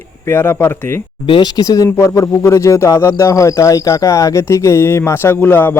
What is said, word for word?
পেয়ারা পারতে। বেশ কিছুদিন পর পর পুকুরে যেহেতু আদার দেওয়া হয়, তাই কাকা আগে থেকে এই মাছাগুলা